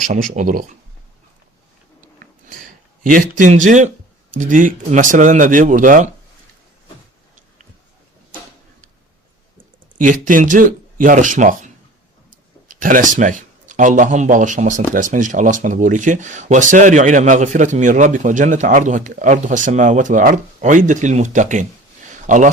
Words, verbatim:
başlamış oluruq. Yeddinci dedik, məsələdə nə deyir burada? Yeddinci yarışmaq, tələsmək. Allah'ın bağışlamasını tələsmək. ki, Allah Subhanahu buyuruyor ki: "Vesari'u ila mağfiratin min rabbikum ve cennetin arduha arduha semawati ve ard uiddat lil muttaqin." Allah